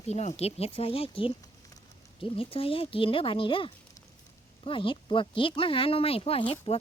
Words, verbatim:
พี่น้องเก็บเห็ดซอยย่ายกินเก็บเห็ดซอยย่ายกินเด้อบ้านนี้เด้อพ่อเห็ดปวกจิกมาหาหน่อไม้พ่อเห็ดปวก